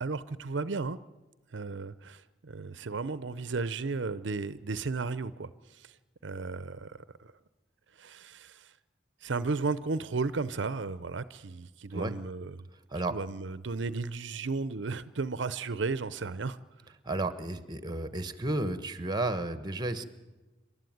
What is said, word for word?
alors que tout va bien, hein. Euh, euh, c'est vraiment d'envisager euh, des, des scénarios, quoi. Euh, c'est un besoin de contrôle comme ça, euh, voilà, qui, qui doit Ouais. me, qui doit Alors, me donner l'illusion de, de me rassurer, j'en sais rien. alors, est- est- euh, est-ce que tu as euh, déjà es-